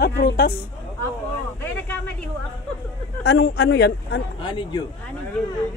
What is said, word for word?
Ah, prutas? Opo. Kaya nagkamali ho ako. Anong ano yan? An honeydew. Honeydew.